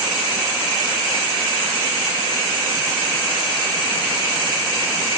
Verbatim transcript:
(no speech)